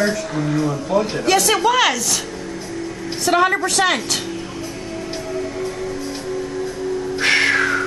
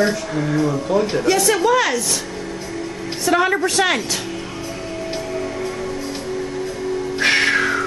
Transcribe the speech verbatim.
When you were appointed. Yes, it was. It's at one hundred percent.